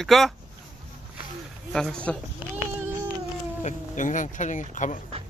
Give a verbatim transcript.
갈까? 알았어. 영상 촬영해. 가만.